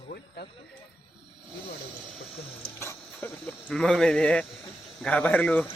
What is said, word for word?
मग मी घाबरलो.